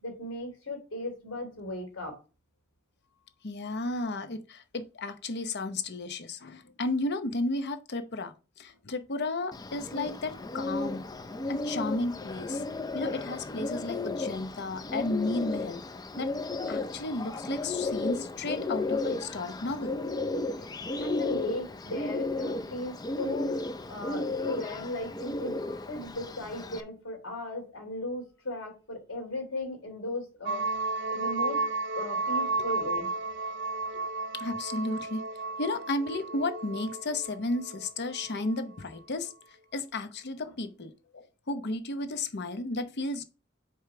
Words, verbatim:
that makes your taste buds wake up. Yeah, it it actually sounds delicious. And you know, then we have Tripura. Tripura is like that calm and charming place. You know, it has places like Ujjanta and Neer Mahal that actually looks like scenes straight out of a historic novel. And the lakes there uh, feel so uh, serene, like you could sit beside them for hours and lose track for everything in those uh, in the most uh, peaceful way. Absolutely. You know, I believe what makes the Seven Sisters shine the brightest is actually the people who greet you with a smile that feels